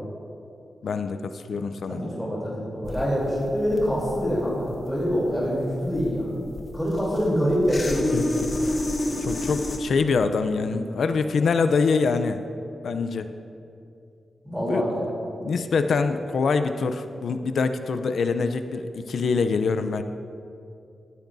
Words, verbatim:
Ben de katılıyorum sana. Hiç olmadı. Bayağı yakışıklı ve de kaslı bile kanka. Böyle bir oldu. Yani vücudu değil ya. Karı kasları bir garip bir şey. Çok çok şey bir adam yani. Harbi final adayı yani. Bence. Vallahi. Nispeten kolay bir tur. Bir dahaki turda elenecek bir ikiliyle geliyorum ben.